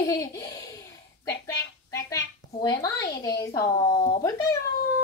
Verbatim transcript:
꽥꽥 꽥꽥 포에마에 대해서 볼까요?